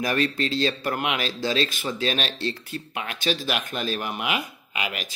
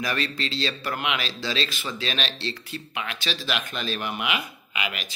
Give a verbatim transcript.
નવી પીડીએફ પ્રમાણે દરેક સ્વાધ્યાયના એકથી પાંચ જ દાખલા લેવામાં આવ્યા છે।